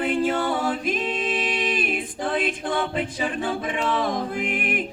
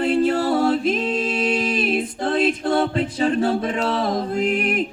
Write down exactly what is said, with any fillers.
Стоїть хлопець чорнобровий,